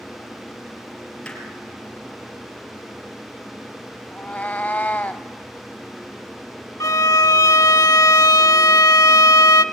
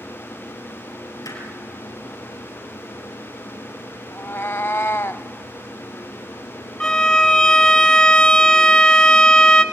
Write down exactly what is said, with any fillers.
(no speech)